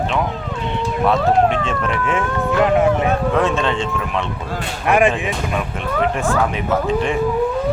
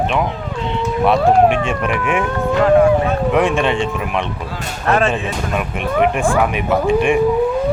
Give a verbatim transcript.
பார்த்து முடிஞ்ச பிறகு கோவிந்தராஜ பெருமாள் கோவில் கோவிந்தராஜ பெருமாள் கோயிலில் போயிட்டு சாமி பார்த்துட்டு